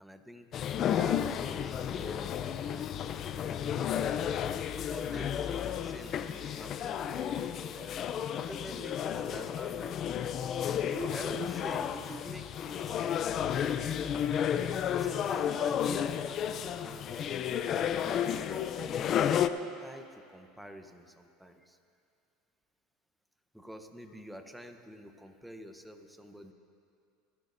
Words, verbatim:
And I think it's it's the same thing with marketing. Marketing has to it has to say make me feel happy. Tied to comparison sometimes, because maybe you are trying to, you know compare yourself with somebody